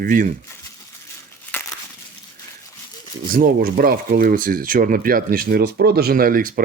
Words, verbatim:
він знову ж брав, коли оці чорно-п'ятничні розпродажі на Аліекспрес.